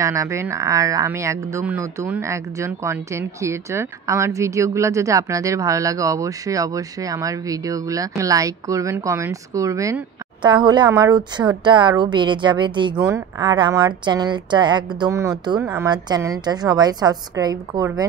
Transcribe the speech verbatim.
জানাবেন। আর আমি একদম নতুন একজন কন্টেন্ট ক্রিয়েটর। আমার ভিডিওগুলো যদি আপনাদের ভালো লাগে অবশ্যই অবশ্যই আমার ভিডিওগুলো লাইক করবেন, কমেন্টস করবেন, তাহলে আমার উৎসাহটা আরও বেড়ে যাবে দ্বিগুণ। আর আমার চ্যানেলটা একদম নতুন, আমার চ্যানেলটা সবাই সাবস্ক্রাইব করবেন।